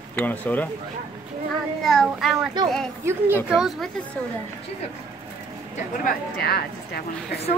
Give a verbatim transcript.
Do you want a soda? Uh, no, I want no, this. You can get okay. those with a soda. Yeah, what about Dad? Does Dad want a soda?